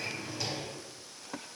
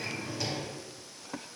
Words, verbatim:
(no speech)